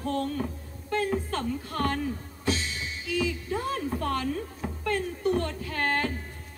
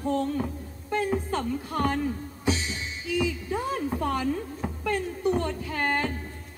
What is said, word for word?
คงเป็นสำคัญอีกด้านฝันเป็นตัวแทน